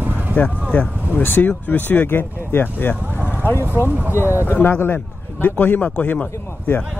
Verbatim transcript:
Yeah, yeah. We'll see you. We'll see you again. Okay. Yeah, yeah. Are you from uh, Nagaland? Nag Kohima, Kohima. Kohima. Yeah.